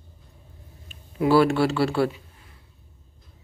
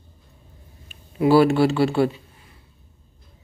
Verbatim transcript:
Good, good, good, good.